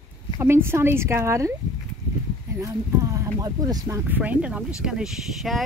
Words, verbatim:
I'm in Sunny's garden, and I'm uh, my Buddhist monk friend, and I'm just going to show